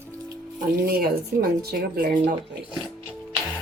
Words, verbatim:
అన్నీ కలిసి మంచిగా బ్లెండ్ అవుతాయి.